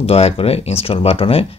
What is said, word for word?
দয়া করে ইনস্টল বাটনে